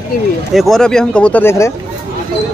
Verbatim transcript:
एक और अभी हम कबूतर देख रहे हैं।